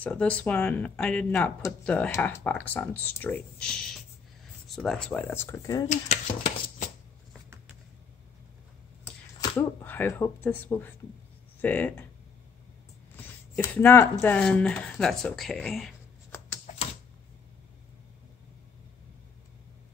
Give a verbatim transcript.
So this one, I did not put the half box on straight. So that's why that's crooked. Ooh, I hope this will fit. If not, then that's okay.